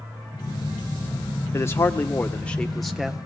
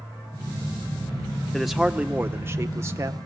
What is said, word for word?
It is hardly more than a shapeless cap.